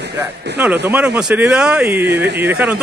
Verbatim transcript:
No, lo tomaron con seriedad y, y dejaron todo.